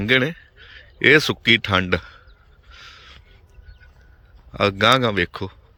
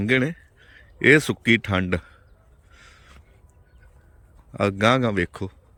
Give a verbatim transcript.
ਨੇ ਇਹ ਸੁੱਕੀ ਠੰਡ ਆ ਗਾਂ ਗਾਂ ਵੇਖੋ